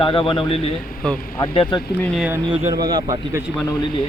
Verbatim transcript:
जागा बनवलेली आहे. हो, अड्ड्याचं तुम्ही नियोजन बघा, पाठी कशी बनवलेली आहे.